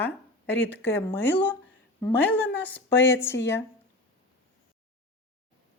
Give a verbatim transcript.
рідке мило, мелена спеція.